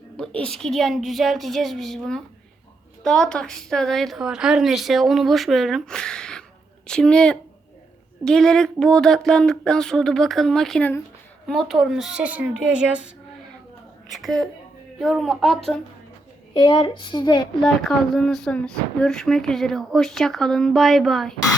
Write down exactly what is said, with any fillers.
Bu eski yani düzelteceğiz biz bunu. Daha taksit adayı da var. Her neyse onu boş verelim. Şimdi gelerek bu odaklandıktan sonra da bakalım makinenin motorunun sesini duyacağız. Çünkü yorumu atın. Eğer siz de like aldıysanız görüşmek üzere. Hoşça kalın. Bay bay.